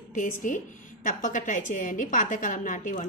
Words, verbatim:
Tasty, తప్పక try చేయండి. పాతకాలం నాటి వంట.